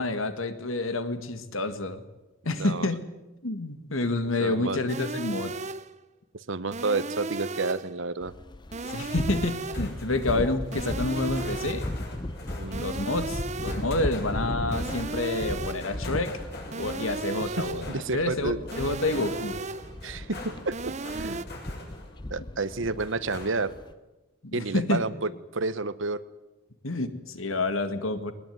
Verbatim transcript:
my god, tu- era muy chistoso. No, Me, gu- me dio esas mucha más, risa ese mod. esas más todas exóticas que hacen, la verdad. Siempre que va a haber un, que sacan un juego en P C, los mods, los modders van a siempre poner a Shrek o- y a C J. Y C J. C J y Goku. Ahí sí se pueden a chambear. Y ni les pagan por, por eso, lo peor. Sí, lo, lo hacen como por,